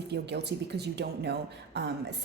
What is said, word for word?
feel guilty because you don't know um,